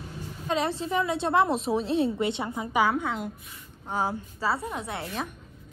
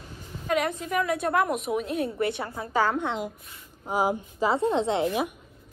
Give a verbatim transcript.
Để em xin phép lên cho bác một số những hình quế trắng tháng tám hàng uh, giá rất là rẻ nhé.